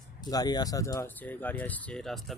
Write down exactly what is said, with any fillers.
গাড়ি আসা যাওয়া হচ্ছে, গাড়ি আসছে রাস্তা